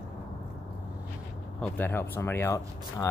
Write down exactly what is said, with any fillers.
Hope that helps somebody out. Uh,